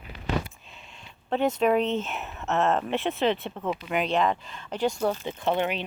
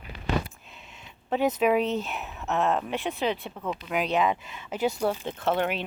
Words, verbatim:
But it's very, um, it's just a typical bromeliad. I just love the coloring